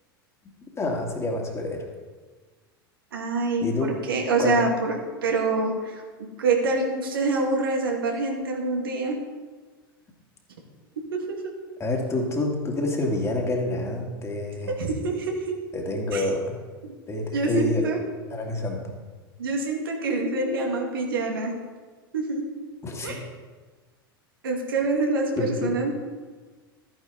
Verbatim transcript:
Ah, sería más febrero. Ay, ¿Y ¿por tú? qué? O sea, ¿Cuál? por, pero ¿qué tal usted se aburre de salvar gente algún día? A ver, tú, tú, tú quieres ser villana acá en nada. Te, te tengo. Te, te Yo estoy siento, eh, analizando. yo siento que sí sería más villana. Es que a veces las personas